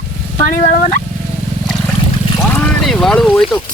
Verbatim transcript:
પાણી વાળવાના પાણી વાળવું હોય તો